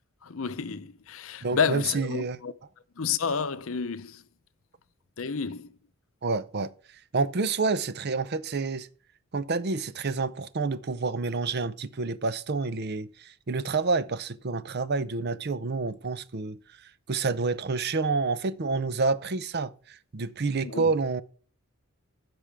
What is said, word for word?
Oui. Donc, Ben, même c'est si, euh, tout ça hein, que t'as eu. ouais, ouais. En plus, ouais, c'est très, en fait, c'est, comme tu as dit, c'est très important de pouvoir mélanger un petit peu les passe-temps et les, et le travail, parce qu'un travail de nature, nous, on pense que, que ça doit être chiant. En fait, nous, on nous a appris ça. Depuis l'école,